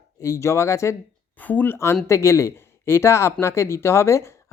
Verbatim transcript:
এই জবা গাছের ফুল আনতে গেলে এটা আপনাকে দিতে হবে